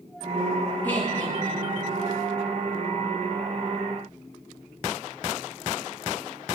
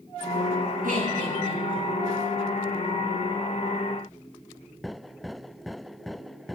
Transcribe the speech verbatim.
(no speech)